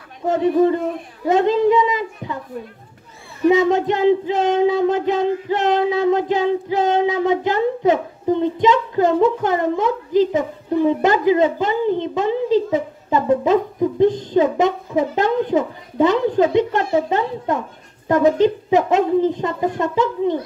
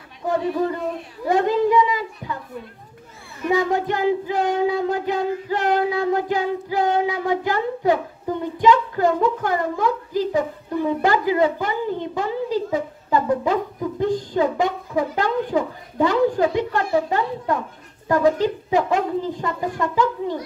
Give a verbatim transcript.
কবিগুরু রবীন্দ্রনাথ ঠাকুর। নামযন্ত্র নামযন্ত্র নামযন্ত্র নামযন্ত্র, তুমি চক্র মুখর মজ্জিত, তুমি বজ্র বহ্নি বন্দিত, তব বস্তু বিশ্ব বক্ষ ধ্বংস ধ্বংস বিকট দন্ত, তব দীপ্ত অগ্নি শত শতগ্নি।